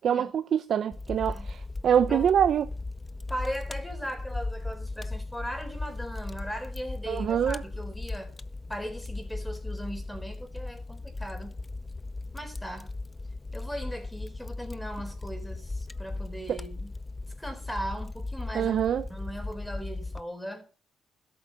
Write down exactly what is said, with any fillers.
que é uma conquista, né? Porque não, é um privilégio. Parei até de usar aquelas, aquelas expressões tipo horário de madame, horário de herdeira, uhum. sabe? Que eu via, parei de seguir pessoas que usam isso também, porque é complicado. Mas tá, eu vou indo aqui, que eu vou terminar umas coisas pra poder descansar um pouquinho mais. Uhum. Amanhã eu vou me dar o dia de folga.